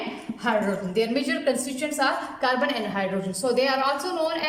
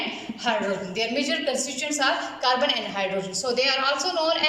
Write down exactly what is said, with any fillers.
hydrogen. Their major constituents are carbon and hydrogen. So they are also known as